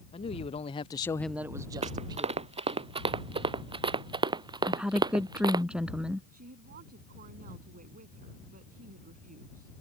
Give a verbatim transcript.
I knew you would only have to show him that it was just a pure. I've had a good dream, gentlemen. She had wanted Coronel to wait with her, but he had refused.